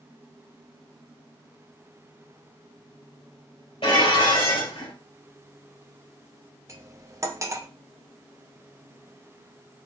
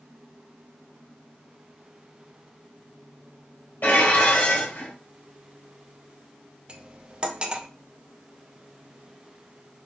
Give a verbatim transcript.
(no speech)